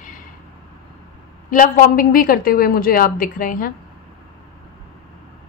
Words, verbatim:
Love bombing भी करते हुए मुझे आप दिख रहे हैं।